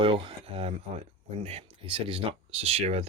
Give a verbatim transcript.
oil. Um, I, when he said he's not so sure